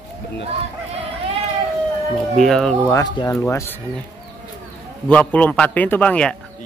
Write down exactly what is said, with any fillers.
Bener. Mobil luas, jalan luas ini. dua puluh empat pintu Bang ya?